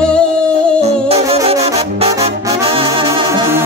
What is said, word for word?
(no speech)